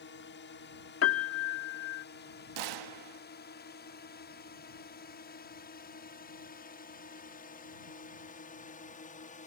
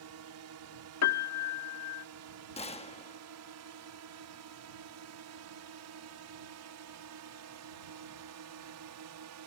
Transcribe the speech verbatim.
(no speech)